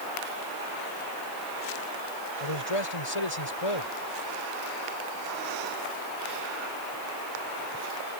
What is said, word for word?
It was dressed in citizen's clothes.